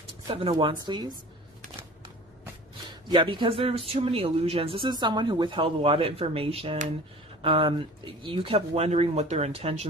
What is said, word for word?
Seven of Wands, please. Yeah, because there was too many illusions. This is someone who withheld a lot of information. Um, you kept wondering what their intentions